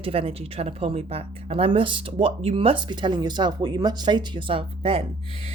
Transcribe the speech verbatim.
energy trying to pull me back. And I must, what you must be telling yourself, what you must say to yourself then